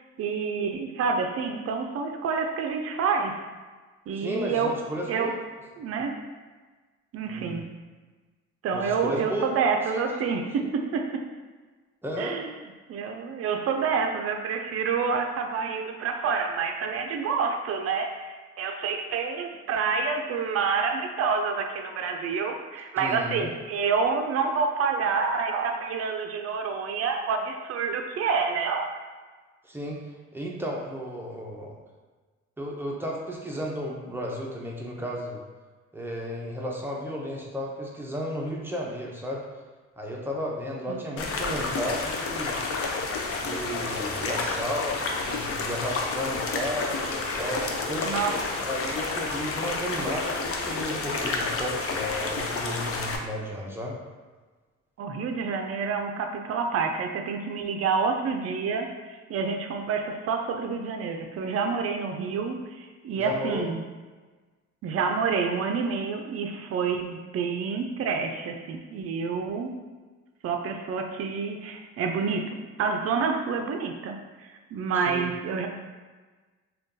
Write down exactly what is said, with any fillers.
E sabe assim, então são escolhas que a gente faz. Sim, E mas são eu, escolhas eu, boas. né? Enfim. Hum, Então mas eu, escolhas eu sou dessas boas. assim. Hã? Eu, eu sou dessas, eu prefiro acabar indo para fora, mas também é de gosto, né? Eu sei que tem praias maravilhosas aqui no Brasil, mas assim, Sim. eu não vou pagar para ir para Fernando de Noronha o absurdo que é, né? Sim. Então, no, eu, eu tava pesquisando no Brasil também, que no caso, é, em relação à violência, eu tava pesquisando no Rio de Janeiro, sabe? Aí eu tava vendo, lá tinha muito comentário de, de, de assalto, de, de arrastão de carro, tal, coisa que Nossa, aí eu peguei de uma caminhada, percebi um pouco de como que é esse esse final de ano, sabe? o Rio de Janeiro é um capítulo à parte. Aí você tem que me ligar outro dia e a gente conversa só sobre o Rio de Janeiro, porque eu já morei no Rio e Já morou? assim, já morei um ano e meio e foi bem trash, assim. E eu sou a pessoa que é bonito. A Zona Sul é bonita, mas Sim. eu